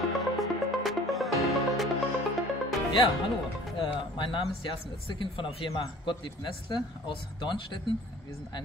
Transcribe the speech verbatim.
Ja, hallo, äh, mein Name ist Yasin Öztekin von der Firma Gottlieb Nestle aus Dornstetten. Wir sind ein